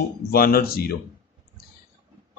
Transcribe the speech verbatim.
One और zero.